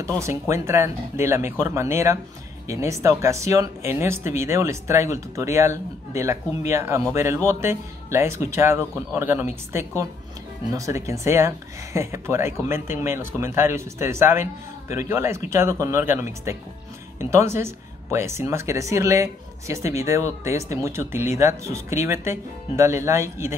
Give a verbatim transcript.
Todos se encuentran de la mejor manera. En esta ocasión, en este video les traigo el tutorial de la cumbia A Mover el Bote. La he escuchado con órgano mixteco, no sé de quién sea, por ahí coméntenme en los comentarios si ustedes saben, pero yo la he escuchado con órgano mixteco. Entonces, pues sin más que decirle, si este video te es de mucha utilidad, suscríbete, dale like y